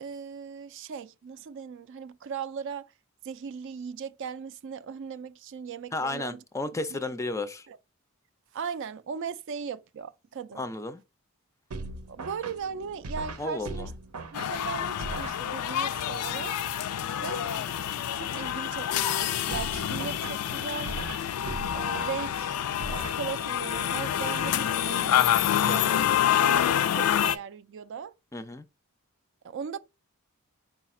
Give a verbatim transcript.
eee, şey nasıl denir? Hani bu krallara zehirli yiyecek gelmesini önlemek için Ha aynen. yemeklerini Onu test eden biri var. aynen o mesleği yapıyor kadın. Anladım. Böyle bir anime yani Allah karşına Allah. şeylerle çıkmıştı gözüme sevdi. Ve çok ilgimi çekmişti. Yani çizimleri çok güzel. e, Renk skalası inanılmaz. Ben de bir Aha. fotoğrafını koyarım diğer videoda. Hı hı. E, Onu da